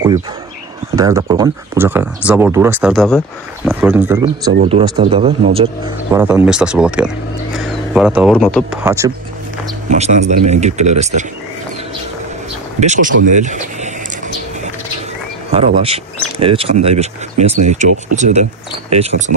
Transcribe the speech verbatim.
құйып даярдап қойған. Бұл жаққа заборды урастардағы, көрдіңіздер бе? Заборды урастардағы мынау жер воротаның местасы болады екен. Ворота орнатып, ашып, машинаңыздармен кіріп келе бересіздер. Беш қошқан ел, аралаш, ешқандай бір местный жоқ бұл жерде, ешқандай